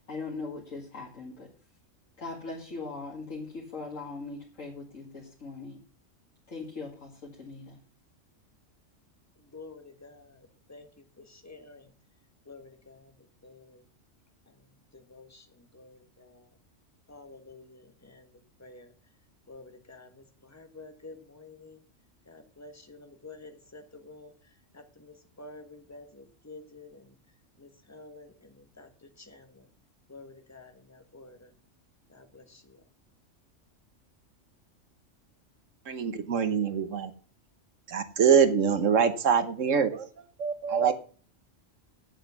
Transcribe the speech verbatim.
I don't know what just happened, but God bless you all, and thank you for allowing me to pray with you this morning. Thank you, Apostle Danita. Glory to God. Thank you for sharing. Glory to God with daily um, devotion. Glory to God. Hallelujah. And the prayer. Glory to God. Miss Barbara, good morning. God bless you. And I'm going to go ahead and set the room after Miss Barbara, Evangelist Gidget, and Miss Helen, and then Doctor Chandler. Glory to God in that order. God bless you all. Good morning, good morning, everyone. God good. We're on the right side of the earth. I like